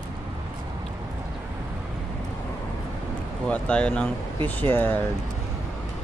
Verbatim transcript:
Kuha tayo ng fish shield.